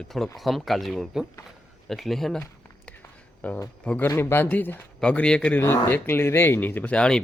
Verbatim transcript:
થોડોક ખમકા જેવું હતું એટલે હે ને ભગરની બાંધી ભગરી એકલી એકલી રહી નહીં પછી આણી